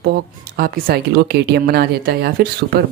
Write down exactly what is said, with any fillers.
pock आपकी cycle को के टी एम बना देता है या फिर सुपर